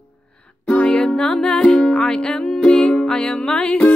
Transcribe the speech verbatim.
I am not mad, I am me, I am myself.